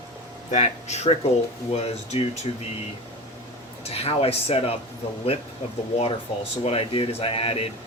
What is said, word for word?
that trickle was due to the to how I set up the lip of the waterfall. So what I did is I added